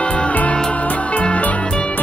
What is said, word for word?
(no speech)